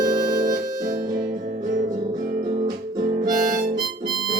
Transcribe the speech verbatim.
(no speech)